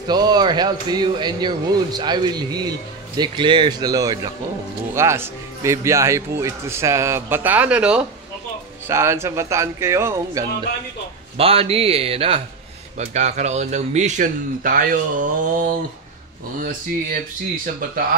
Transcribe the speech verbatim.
Restore health to you and your wounds I will heal, declares the Lord. Ako, bukas may biyahe po ito sa Bataan, ano? Opo. Saan sa Bataan kayo? Ang ganda. Sa Bani po. Bani, eh na. Magkakaroon ng mission tayo ng C F C sa Bataan.